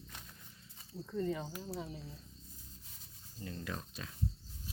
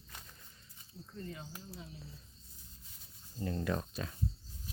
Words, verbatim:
เมื่อคืนนี้เอาห้ามงานหนึ่งหนึ่งดอกจ้ะ